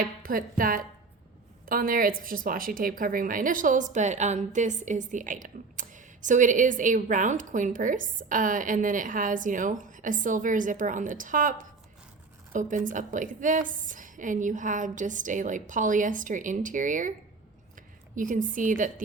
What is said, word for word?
I put that on there. It's just washi tape covering my initials, but um, this is the item. So it is a round coin purse, uh, and then it has, you know, a silver zipper on the top, opens up like this, and you have just a like polyester interior. You can see that the